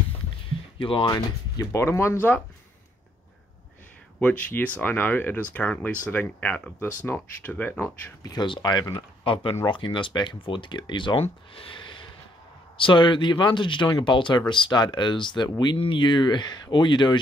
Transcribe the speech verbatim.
you line your bottom ones up, which, yes, I know it is currently sitting out of this notch to that notch because I haven't, I've been rocking this back and forth to get these on. So the advantage of doing a bolt over a stud is that when you, all you do is